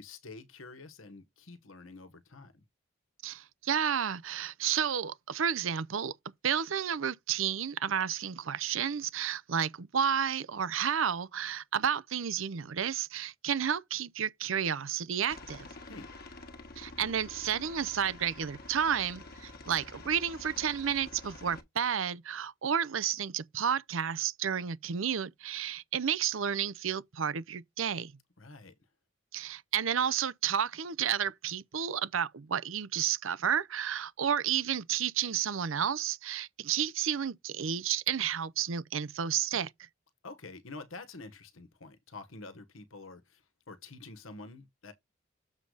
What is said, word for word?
Stay curious and keep learning over time. Yeah. So, for example, building a routine of asking questions like why or how about things you notice can help keep your curiosity active. Hmm. And then setting aside regular time, like reading for ten minutes before bed or listening to podcasts during a commute, it makes learning feel part of your day. Right. And then also talking to other people about what you discover or even teaching someone else, it keeps you engaged and helps new info stick. Okay, you know what? That's an interesting point. Talking to other people or or teaching someone that